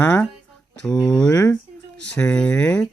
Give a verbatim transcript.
하나, 둘, 셋,